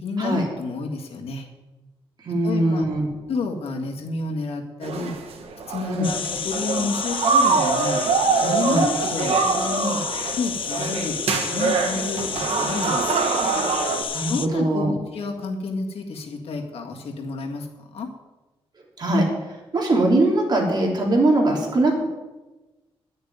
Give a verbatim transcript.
気になるはい。ことも多いですよね。うー例えば、ん。フクロウがネズミを狙ったり、キツネが小鳥を襲いかかるように、森のはい。中でお互いに火に食われる危険を感じることがあるんです。なるほどんな動物ど。や関係について知りたいか教えてもらえますか？はい。もし森の中で食べ物が少な